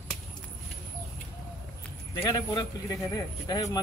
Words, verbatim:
देखा पूरा खुल के देखा थे